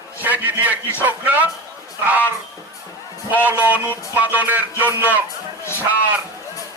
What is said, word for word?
সেটি দিয়ে কৃষকরা তার ফলন উৎপাদনের জন্য সার